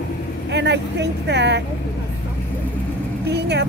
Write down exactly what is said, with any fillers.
And I think that being able